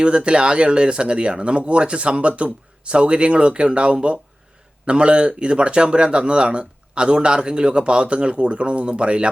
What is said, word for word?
ജീവിതത്തിൽ ആകെയുള്ള ഒരു സംഗതിയാണ്. നമുക്ക് കുറച്ച് സമ്പത്തും സൗകര്യങ്ങളും ഒക്കെ ഉണ്ടാകുമ്പോൾ നമ്മൾ ഇത് പടച്ചാമ്പുരാൻ തന്നതാണ്, അതുകൊണ്ട് ആർക്കെങ്കിലുമൊക്കെ പാവത്തങ്ങൾക്ക് കൊടുക്കണമെന്നൊന്നും പറയില്ല.